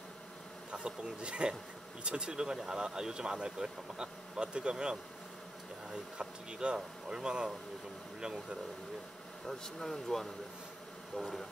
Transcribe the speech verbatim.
다섯 봉지에 이천칠백 원이 안, 아, 요즘 안 할 거예요 아마. 마트 가면 야, 이 가뚜기가 얼마나 요즘 물량 공세라는 게. 나도 신라면 좋아하는데 너구리가.